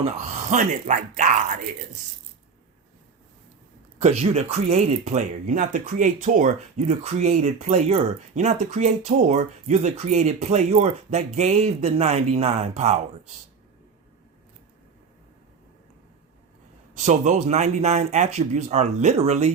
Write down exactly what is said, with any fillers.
to hunt it like God is. Because you're the created player. You're not the creator. You're the created player. You're not the creator. You're the created player that gave the ninety-nine powers. So those ninety-nine attributes are literally